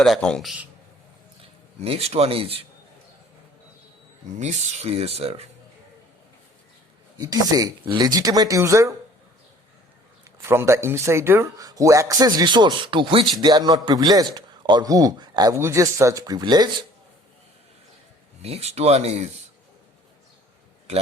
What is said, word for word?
accounts. Next one is misfeasor. It is a legitimate user from the insider who access resource to which they are not privileged or who abuses such privilege. Next one is